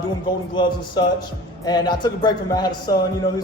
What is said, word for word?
doing Golden Gloves and such. And I took a break from it. I had a son, you know,